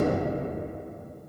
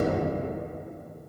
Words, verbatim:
(no speech)